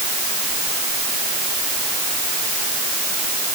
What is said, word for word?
(no speech)